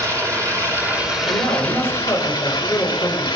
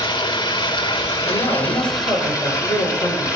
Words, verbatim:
Genau, das ist schon etwas.